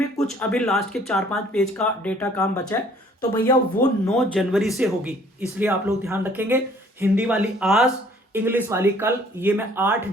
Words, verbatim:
कुछ अभी लास्ट के चार पांच पेज का डेटा काम बचा है, तो भैया वो नौ जनवरी से होगी, इसलिए आप लोग ध्यान रखेंगे। हिंदी वाली आज, इंग्लिश वाली कल, ये मैं आठ